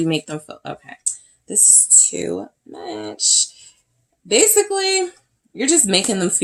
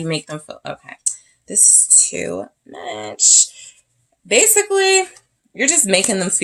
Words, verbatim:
You make them feel, okay, this is too much. Basically, you're just making them feel